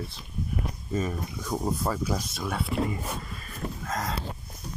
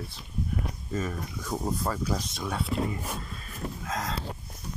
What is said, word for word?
Yeah, a couple of fiberglass still left in here.